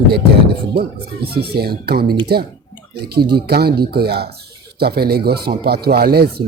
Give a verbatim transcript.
des terrains de football. Parce que ici, c'est un camp militaire. Et qui dit camp dit que ça fait les gosses ne sont pas trop à l'aise.